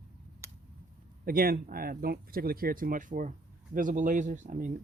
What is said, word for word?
Again, I don't particularly care too much for visible lasers. I mean,